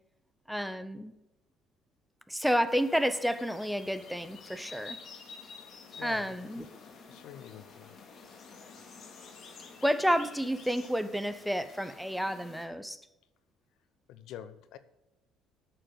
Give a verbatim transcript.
Um, so I think that it's definitely a good thing for sure. Yeah, Um, I certainly hope so. what jobs do you think would benefit from A I the most? A joke. I,